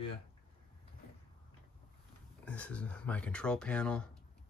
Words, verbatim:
Yeah. This is my control panel.